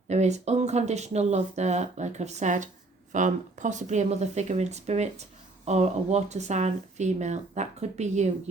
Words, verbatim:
There is unconditional love there, like I've said, from possibly a mother figure in spirit or a water sign female. That could be you.